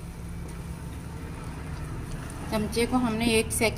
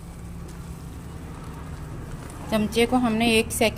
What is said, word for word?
चमचे को हमने एक सेकंड